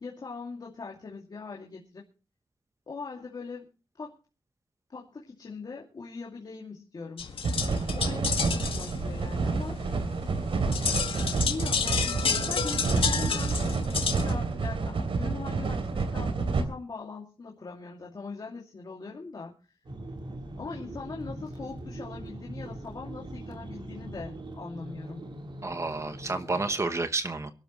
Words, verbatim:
Yatağını da tertemiz bir hale getirip o halde böyle pak paklık içinde uyuyabileyim istiyorum. O beni çok rahatlatıyor yani ama bilmiyorum yani fiziksel gelişimden biraz yani günün hangi vakitte kaldığının tam bağlantısını da kuramıyorum zaten. O yüzden de sinir oluyorum da. Ama insanların nasıl soğuk duş alabildiğini ya da sabah nasıl yıkanabildiğini de anlamıyorum. Aa, sen bana soracaksın onu.